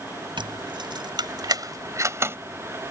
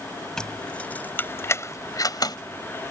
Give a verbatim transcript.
(no speech)